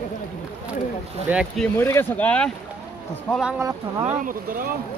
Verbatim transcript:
Bag কি মরে গেছে গা? ফল আঙ্গাল লাগতো না।